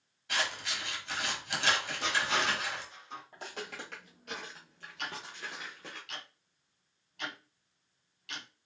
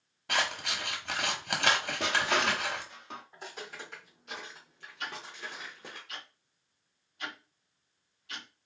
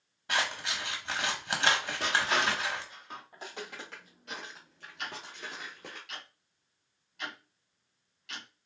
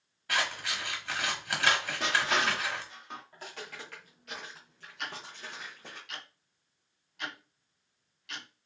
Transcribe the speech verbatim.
(no speech)